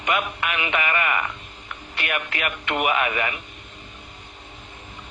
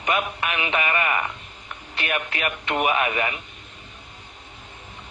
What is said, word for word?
Bab antara tiap-tiap dua azan